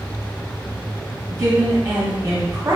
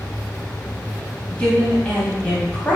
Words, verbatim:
given an impression